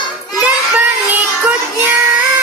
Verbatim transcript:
dan pengikutnya.